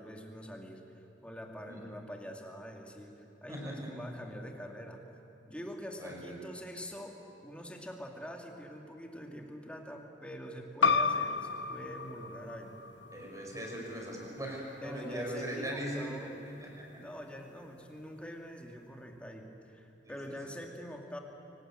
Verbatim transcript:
tal vez uno salir con la, la payasada de decir, ay, no, es que va a cambiar de carrera. Yo digo que hasta quinto, sexto, uno se echa para atrás y pierde un poquito de tiempo y plata, pero se puede hacer, se puede homologar algo. Eh, es que es el que me estás... Bueno, pero ya no, no, ya no, nunca hay una decisión correcta ahí. Pero ya en séptimo, octavo,